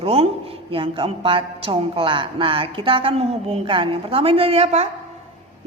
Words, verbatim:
burung, yang keempat congklak. Nah, kita akan menghubungkan. Yang pertama ini tadi apa?